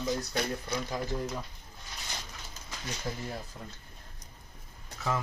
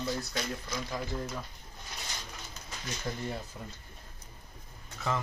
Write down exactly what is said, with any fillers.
इसका ये फ्रंट आ जाएगा, ये खलिया फ्रंट की।